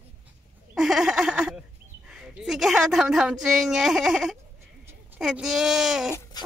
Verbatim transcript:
Sige, thầm thầm chuyên nghe. Teddy.